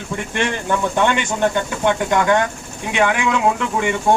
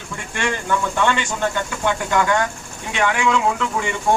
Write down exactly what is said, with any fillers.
பிடித்து நம்ம தலைமை சொன்ன கட்டுப்பாட்டுக்காக இங்கே அனைவரும் ஒன்று கூடியிருக்கோம்.